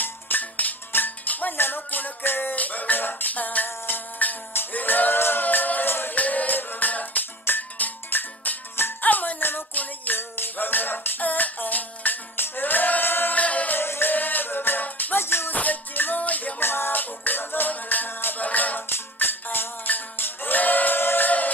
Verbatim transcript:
mañana kuna que ah mañana kuna yo majusa kimoja mwa